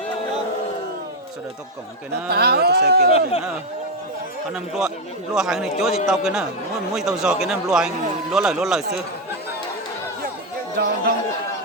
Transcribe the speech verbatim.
Sau đó tôi cũng cái nó tôi sẽ kêu là cái nó anh em lúa lúa hàng này chỗ gì tao cái nó mỗi mỗi tao giò cái nó lúa hàng lúa lời lúa lời xưa